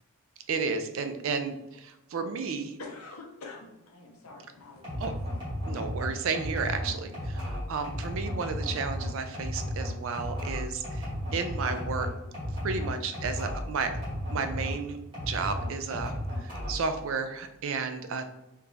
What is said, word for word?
It is, and and for me I am sorry, I'm Oh, allergic, so no worries, same here, actually. Um, for me, one of the challenges I faced as well is in my work, pretty much as a my my main job is a software and a